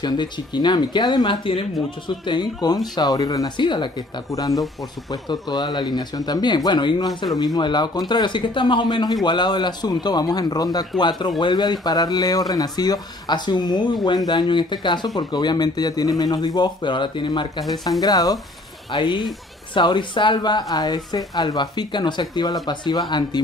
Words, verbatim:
de Chikinami, que además tiene mucho sustén con Saori Renacida, la que está curando por supuesto toda la alineación también. Bueno, Ignos hace lo mismo del lado contrario, así que está más o menos igualado el asunto. Vamos en ronda cuatro, vuelve a disparar Leo Renacido, hace un muy buen daño en este caso porque obviamente ya tiene menos debuff, pero ahora tiene marcas de sangrado. Ahí Saori salva a ese Albafica, no se activa la pasiva anti